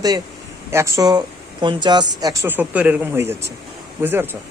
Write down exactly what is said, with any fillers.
একশো পঞ্চাশ একশো সত্তর এরকম হয়ে যাচ্ছে, বুঝতে পারছো?